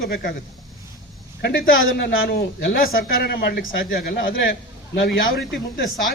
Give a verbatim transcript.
ಬೇಕಾಗುತ್ತೆ. ಖಂಡಿತ ಅದನ್ನು ನಾನು ಎಲ್ಲ ಸರ್ಕಾರನೇ ಮಾಡ್ಲಿಕ್ಕೆ ಸಾಧ್ಯ ಆಗಲ್ಲ. ಆದರೆ ನಾವು ಯಾವ ರೀತಿ ಮುಂದೆ ಸಾಗಿ